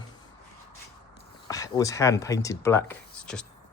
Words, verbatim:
it was hand painted black. It's just